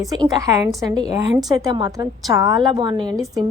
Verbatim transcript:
ఇంకా హ్యాండ్స్ అండి, హ్యాండ్స్ అయితే మాత్రం చాలా బాగున్నాయండి.